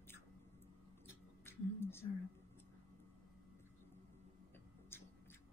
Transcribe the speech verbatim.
嗯，sorry。